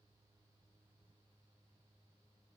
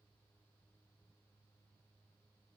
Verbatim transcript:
(no speech)